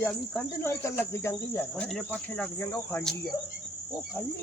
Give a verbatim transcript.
अभी कंध ਨਾਲ ਚੱਲ ਲੱਗ ਜਾਂਦੀ ਹੈ, ਥੱਲੇ ਪਾਸੇ ਲੱਗ ਜਾਂਦਾ, ਉਹ ਖਾਲੀ ਹੈ, ਉਹ ਖਾਲੀ